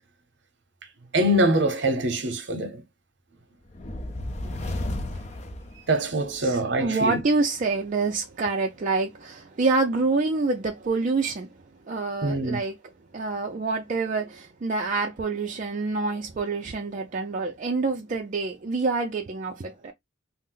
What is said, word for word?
n number of health issues for them. That's what's uh, I feel. What you said is correct. Like we are growing with the pollution, uh, Mm, like uh, whatever the air pollution, noise pollution, that and all. End of the day, we are getting affected.